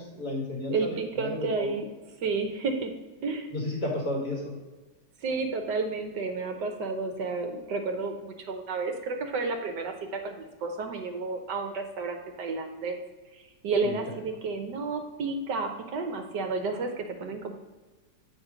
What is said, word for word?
la ingeniería El la ponen de picante todo. ahí, sí. No sé si te ha pasado a ti eso. Sí, totalmente, me ha pasado, o sea, recuerdo mucho una vez, creo que fue la primera cita con mi esposo, me llevó a un restaurante tailandés y él era así Ya. de que no pica, pica demasiado, ya sabes que te ponen como